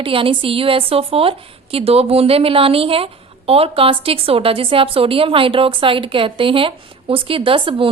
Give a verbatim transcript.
यानी सी U S O four की दो बूंदें मिलानी है और कास्टिक सोडा जिसे आप सोडियम हाइड्रोक्साइड कहते हैं उसकी दस बूंद